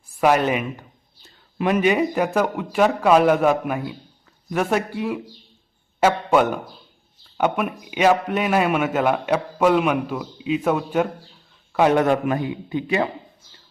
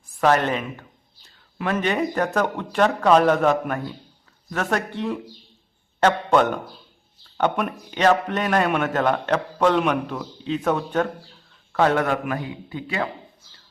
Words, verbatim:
Silent म्हणजे त्याचा उच्चार काढला जात नाही. जसं की ॲप्पल, आपण ॲपले नाही म्हणत, त्याला ॲप्पल म्हणतो, ईचा उच्चार काढला जात नाही. ठीक आहे.